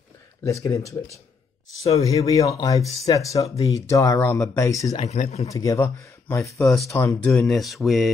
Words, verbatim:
let's get into it. So here we are. I've set up the diorama bases and connected them together. My first time doing this with